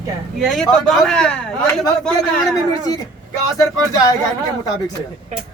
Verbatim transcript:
यही तो बम है, यही तो बम है में मिर्ची का असर पड़ जाएगा इनके मुताबिक से।